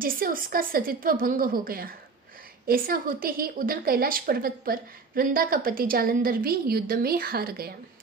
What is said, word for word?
जिससे उसका सतीत्व भंग हो गया। ऐसा होते ही उधर कैलाश पर्वत पर वृंदा का पति जालंधर भी युद्ध में हार गया।